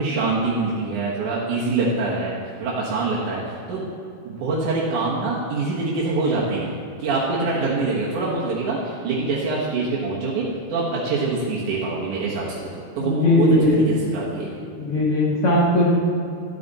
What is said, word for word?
शांति मिलती है, थोड़ा ईज़ी लगता है, थोड़ा आसान लगता है, तो बहुत सारे काम ना ईज़ी तरीके से हो जाते हैं कि आपको इतना डर नहीं लगेगा, थोड़ा बहुत लगेगा, लेकिन जैसे आप स्टेज पे पहुँचोगे, तो आप अच्छे से वो स्पीच दे पाओगे मेरे हिसाब से। तो वो जी, बहुत जी, अच्छे जी। तरीके से सिखाती है। जी, जी, इंसान को